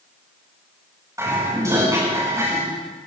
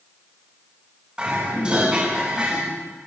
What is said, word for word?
(no speech)